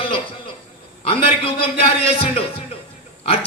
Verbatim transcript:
అందరికీ హుకుం జారీ చేసిండు.